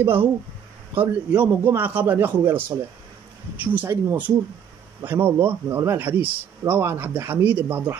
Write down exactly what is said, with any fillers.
يبقى هو قبل يوم الجمعة قبل أن يخرج إلى الصلاة. شوفوا سعيد بن منصور رحمه الله من علماء الحديث، روى عن عبد الحميد بن عبد الرحمن